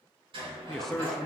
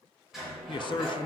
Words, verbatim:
Yes, sir.